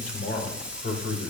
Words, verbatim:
tomorrow for further